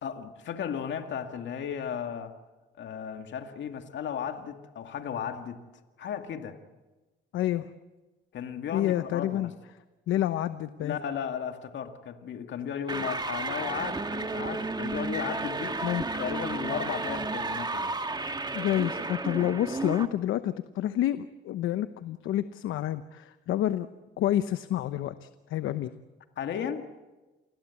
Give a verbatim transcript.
اه فاكر الاغنيه بتاعت اللي هي آه مش عارف ايه، مساله وعدت او حاجه وعدت حاجه كده. ايوه، كان بيقعد هي يكررها تقريبا بس. ليلة وعدت لا باين. لا لا افتكرت، كان بي... كان بيقعد يقول مساله وعدت، كان بيقعد يعدد دي ممكن. تقريبا الاربع دقايق في الاغنيه. جايز. طب لو بص، لو انت دلوقتي هتقترح لي، بما انك بتقولي بتسمع راب، رابر كويس اسمعه دلوقتي هيبقى مين؟ حاليا